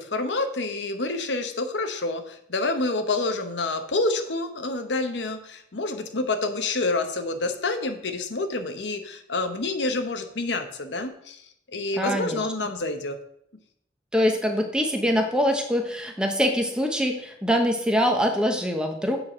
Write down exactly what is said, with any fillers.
формат и вы решили, что хорошо, давай мы его положим на полочку, э, дальнюю. Может быть, мы потом еще раз его достанем, пересмотрим, и, э, мнение же может меняться, да? И, возможно, он Конечно. нам зайдет. То есть, как бы ты себе на полочку на всякий случай данный сериал отложила. Вдруг